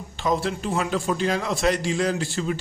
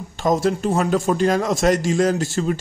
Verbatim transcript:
one thousand two hundred forty-nine authorized dealers and distributors